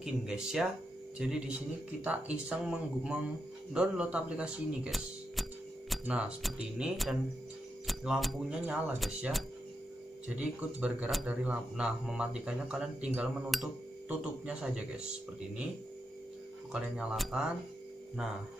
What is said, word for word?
guys ya. Jadi di sini kita iseng meng-download aplikasi ini guys. Nah seperti ini, dan lampunya nyala guys ya. Jadi ikut bergerak dari lampu. Nah mematikannya kalian tinggal menutup tutupnya saja guys, seperti ini. Kalian nyalakan. Nah